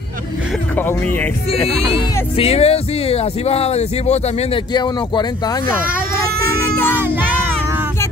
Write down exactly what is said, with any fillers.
Con mi ex. Sí, sí, ves, sí, así vas a decir vos también de aquí a unos cuarenta años.